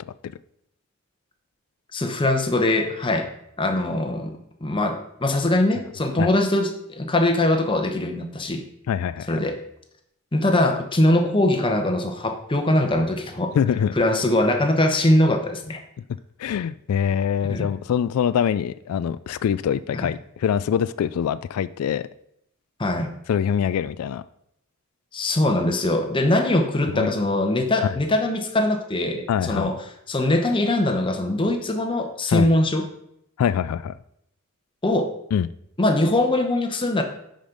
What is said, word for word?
戦ってる。そう、フランス語で、はい。あのー、まあ、まあ、さすがにね、その友達と軽い会話とかはできるようになったし、はいはいはい。それで。ただ、昨日の講義かなんかのその発表かなんかの時のフランス語はなかなかしんどかったですね。えー、じゃあその、そのためにあのスクリプトをいっぱい書いて、はい、フランス語でスクリプトをバーって書いて、はい、それを読み上げるみたいな。そうなんですよ。で、何を狂ったか、そのネタ、ネタが見つからなくて、はい、その、そのネタに選んだのが、そのドイツ語の専門書を、まあ日本語に翻訳するんだっ